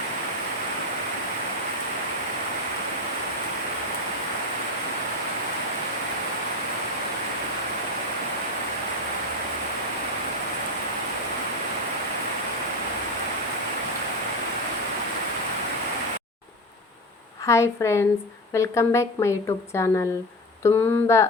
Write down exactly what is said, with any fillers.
Hi friends, welcome back my YouTube channel. ತುಂಬ